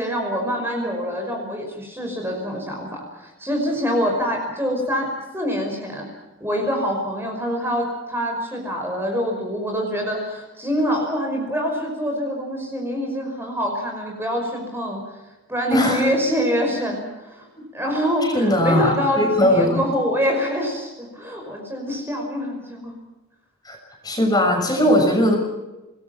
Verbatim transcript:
让我慢慢有了让我也去试试的这种想法。其实之前我大就三四年前，我一个好朋友他说他要他去打了肉毒，我都觉得惊了，哇！你不要去做这个东西，你已经很好看了，你不要去碰，不然你会越陷越深。然后没想到几年过后，我也开始，我真香了就。是吧？其实我觉得这个